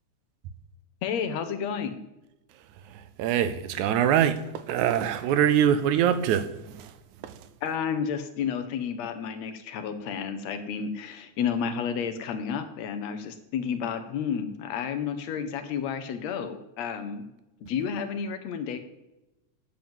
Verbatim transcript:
Hey, how's it going? Hey, it's going all right. Uh, what are you What are you up to? I'm just, you know, thinking about my next travel plans. I've been, you know, my holiday is coming up, and I was just thinking about, hmm, I'm not sure exactly where I should go. Um, do you have any recommendations?